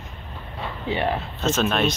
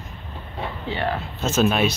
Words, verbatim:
Yeah, that's a nice